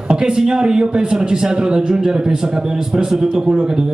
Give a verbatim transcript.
Ok signori, io penso non ci sia altro da aggiungere, penso che abbiamo espresso tutto quello che dovevo